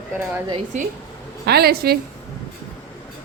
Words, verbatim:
કરાવવા જાય છે. હાલ એશ્વી